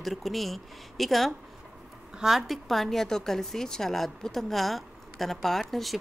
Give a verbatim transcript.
ఎదుర్కొని ఇక హార్దిక్ పాండ్యాతో కలిసి చాలా అద్భుతంగా తన పార్ట్నర్షిప్